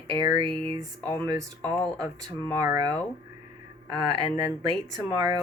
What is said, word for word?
Aries almost all of tomorrow. Uh, and then late tomorrow